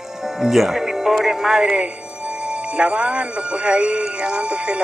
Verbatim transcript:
Ya. Mi pobre madre lavando, pues ahí, ganándose la